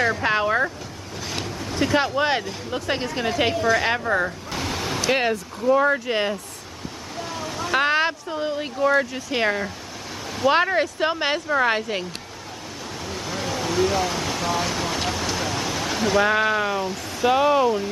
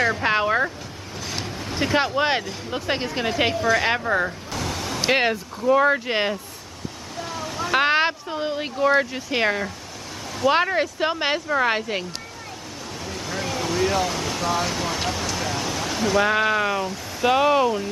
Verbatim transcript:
power to cut wood. Looks like it's going to take forever. It is gorgeous. Absolutely gorgeous here. Water is so mesmerizing. Wow, so nice.